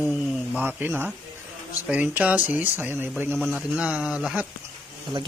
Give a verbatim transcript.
makina. So yung chassis, ayan, ibalik naman natin na lahat.